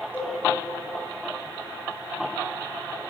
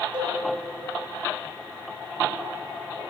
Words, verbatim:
(no speech)